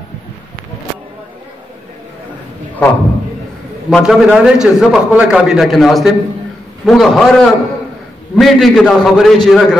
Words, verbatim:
ها مطلب دا دی چې زه په خپله کابینه کې ناست یم موږ هر میټینګ کې دا خبرې چې